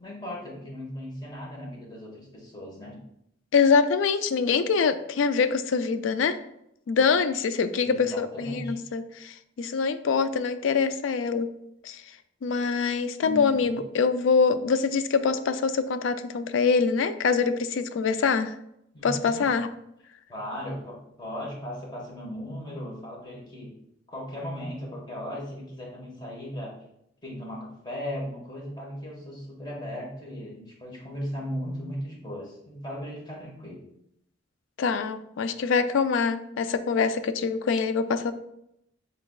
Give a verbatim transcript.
Não importa, porque não influencia nada na vida das outras pessoas, né? Exatamente, ninguém tem a, tem a ver com a sua vida, né? Dane-se se- o que que a pessoa Exatamente. pensa. Isso não importa, não interessa a ela. Mas tá bom, amigo. Uhum. Eu vou. Você disse que eu posso passar o seu contato então pra ele, né? Caso ele precise conversar. Posso Uhum. passar? Claro, po- pode, passa, passa meu número, fala pra ele que qualquer momento, a qualquer hora, se ele quiser também sair pra, enfim, tomar um café, alguma coisa, fala que eu sou super aberto e a gente pode conversar muito, muito de boas. Fala pra ele ficar tranquilo. Tá. Acho que vai acalmar essa conversa que eu tive com ele. Vou passar